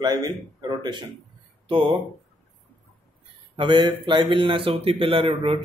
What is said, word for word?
Flywheel rotation. तो हवे फ्लायव्हीलना सौथी पहेला